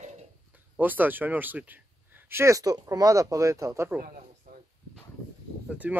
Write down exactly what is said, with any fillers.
Ostavit ću vam još slike. šesto komada paleta, tako? Da, da, ostavit.